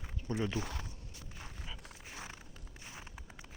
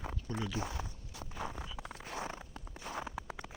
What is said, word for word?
по льоду.